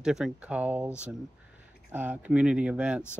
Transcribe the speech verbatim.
different calls and uh, community events.